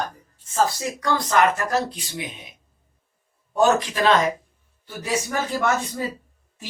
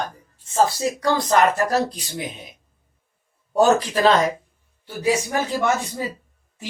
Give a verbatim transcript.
सबसे कम सार्थक अंक किसमें है और कितना है? तो डेसिमल के बाद इसमें